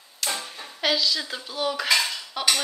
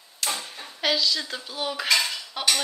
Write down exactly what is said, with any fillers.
edited the vlog up